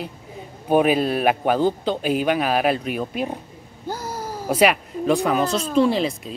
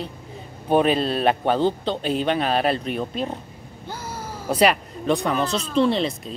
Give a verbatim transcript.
por el acueducto e iban a dar al río Pirro. O sea, los famosos túneles que